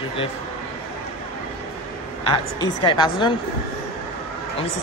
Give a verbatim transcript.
We live at Eastgate Basildon, and this is